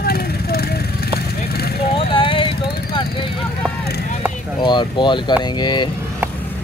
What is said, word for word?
और बॉल करेंगे